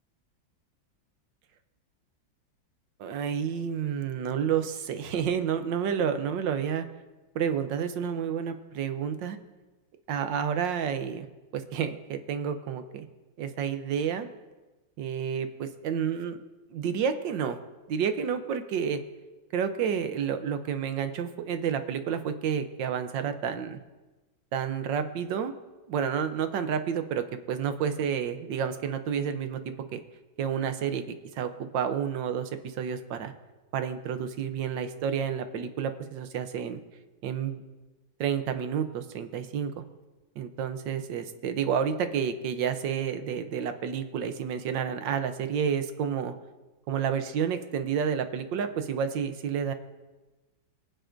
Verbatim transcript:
Ay, mm, no lo sé, no no me lo no me lo había preguntado, es una muy buena pregunta. A ahora, eh, pues, que que tengo como que esa idea, eh, pues, mm, diría que no, diría que no, porque creo que lo lo que me enganchó fue de la película fue que que avanzara tan tan rápido, bueno, no no tan rápido, pero que, pues, no fuese, digamos, que no tuviese el mismo tiempo que que una serie que quizá ocupa uno o dos episodios para para introducir bien la historia. En la película, pues, eso se hace en en treinta minutos, treinta y cinco. Entonces, este, digo, ahorita que que ya sé de de la película y si mencionaran, ah, la serie es como como la versión extendida de la película, pues igual sí sí le da